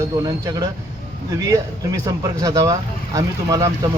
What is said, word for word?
दोनांच्याकडं तुम्ही संपर्क साधावा. आम्ही तुम्हाला आमचा